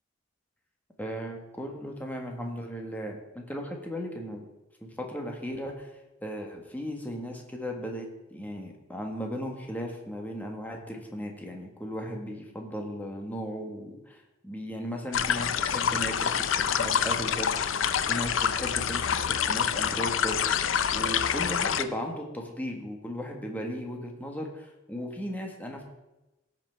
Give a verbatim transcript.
آه كله تمام الحمد لله. انت لو خدت بالك انه في الفترة الأخيرة آه في زي ناس كده بدأت يعني عن ما بينهم خلاف ما بين أنواع التليفونات، يعني كل واحد بيفضل نوعه. بي يعني مثلا في ناس بتحب مايكروسوفت بتاعت أبل بس، في ناس بتحب تمسك تليفونات أندرويد بس. وكل واحد بيبقى عنده التفضيل وكل واحد بيبقى ليه وجهة نظر. وفي ناس أنا